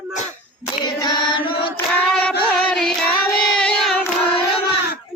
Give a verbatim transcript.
વેદનો થાય ભરી આવે અમરમાં